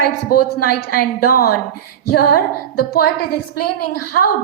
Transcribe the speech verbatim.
describes both night and dawn. Here, the poet is explaining how